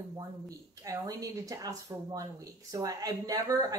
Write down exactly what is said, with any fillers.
one week. I only needed to ask for one week. So I, I've never, I